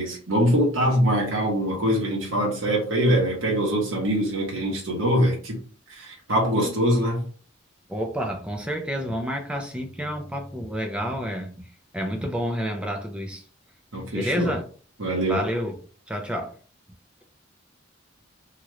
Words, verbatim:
Vamos voltar a marcar alguma coisa pra gente falar dessa época aí, velho. Pega os outros amigos, né, que a gente estudou, velho. Que papo gostoso, né? Opa, com certeza, vamos marcar sim, porque é um papo legal, é, é muito bom relembrar tudo isso. Então, fechou. Beleza? Valeu. Valeu, tchau, tchau.